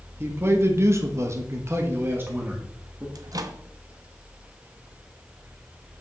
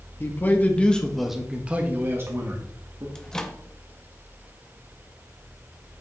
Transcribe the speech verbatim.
He played the deuce with us in Kentucky last winter.